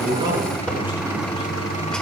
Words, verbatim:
Wow.